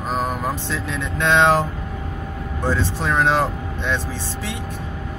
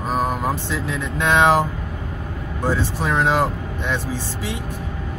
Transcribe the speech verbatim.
Um, I'm sitting in it now, but it's clearing up as we speak.